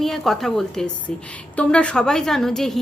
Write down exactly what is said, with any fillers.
নিয়ে কথা বলতে এসেছি। তোমরা সবাই জানো যে